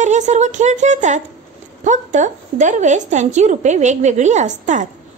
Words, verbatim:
तर हे सर्व खेळ खेळतात, फक्त दरवेळेस त्यांची रूपे वेगवेगळी असतात.